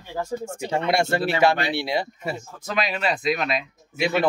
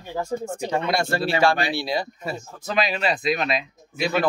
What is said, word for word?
बिथांमोना जोंनि गामिनिनो समाय होनो हासै माने जेबो